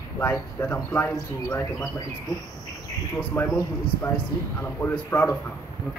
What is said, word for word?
like that I'm planning to write a mathematics book. It was my mom who inspires me, and I'm always proud of her.